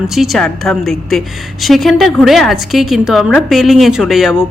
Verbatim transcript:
চারধাম দেখতে। সেখানটা ঘুরে আজকে কিন্তু আমরা পেলিংয়ে চলে যাব।